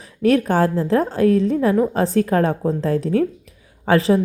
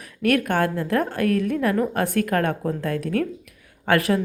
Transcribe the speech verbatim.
ನೀರು ಕಾದ ನಂತರ ಇಲ್ಲಿ ನಾನು ಹಸಿ ಕಾಳು ಹಾಕ್ಕೊತಾ ಇದ್ದೀನಿ. ಅಲಸಂದೆ